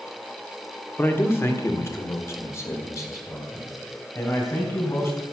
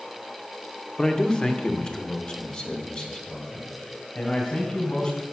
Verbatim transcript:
"But I do thank you, Mister Wilson," said Missus Parker, "and I thank you most